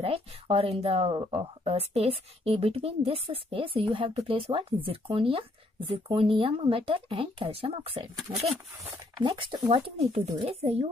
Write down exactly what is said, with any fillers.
right, or in the uh, uh, space, in between this space you have to place what? Zirconium, zirconium metal and calcium oxide. Okay, next what you need to do is uh, you